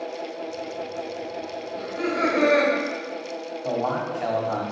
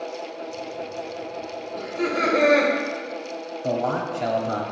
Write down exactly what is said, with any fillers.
Polak Elephant